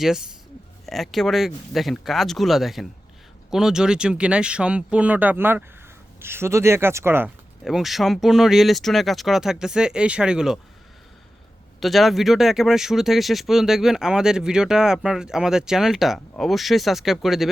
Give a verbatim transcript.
Just একেবারে দেখেন কাজগুলা দেখেন, কোনো জরি চুমকি নাই, সম্পূর্ণটা আপনার সুতো দিয়ে কাজ করা এবং সম্পূর্ণ রিয়েল স্টোনে কাজ করা থাকতেছে এই শাড়িগুলো। তো যারা ভিডিওটা একেবারে শুরু থেকে শেষ পর্যন্ত দেখবেন, আমাদের ভিডিওটা আপনার আমাদের চ্যানেলটা অবশ্যই সাবস্ক্রাইব করে দেবেন।